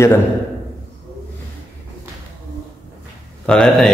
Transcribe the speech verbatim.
gia đình. Toilet này